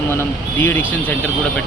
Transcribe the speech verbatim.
మనం de addiction centre కూడా